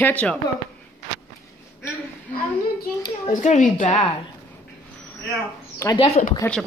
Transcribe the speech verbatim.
Ketchup. It's gonna be bad. Yeah. I definitely put ketchup.